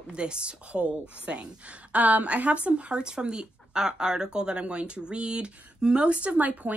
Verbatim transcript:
this whole thing. Um, I have some parts from the uh, article that I'm going to read. Most of my points